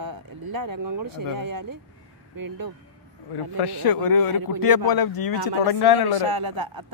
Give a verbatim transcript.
എല്ലാ രംഗങ്ങളും ശരിയായാൽ വീണ്ടും ഒരു ഫ്രഷ് ഒരു കുട്ടിയെ പോലെ ജീവിച്ച് തുടങ്ങാനുള്ള